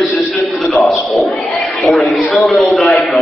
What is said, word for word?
resistant to the gospel or a terminal diagnosis.